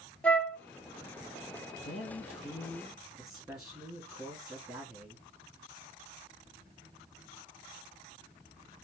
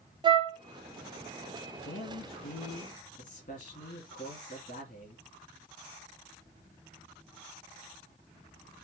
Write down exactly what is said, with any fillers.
Failing to be, especially of course at that age.